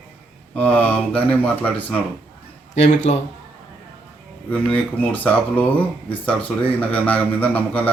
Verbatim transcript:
గానే మాట్లాడిస్తున్నాడు. ఏమిట్లో నీకు మూడు షాపులు ఇస్తాడు చూడే, నాకు నా మీద నమ్మకం